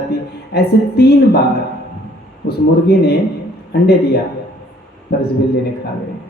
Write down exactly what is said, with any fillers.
ऐसे तीन बार उस मुर्गी ने अंडे दिया पर इस बिल्ली ने खा गए।